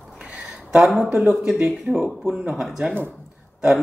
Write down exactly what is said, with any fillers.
তার মতো লোককে দেখলেও পুণ্য হয় জানো।